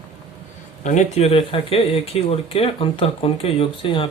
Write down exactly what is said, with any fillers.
अन्य रेखा के एक ही ओर के अंतःकोण के योग से यहाँ